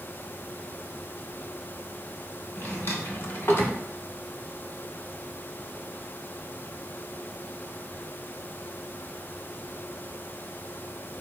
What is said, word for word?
(no speech)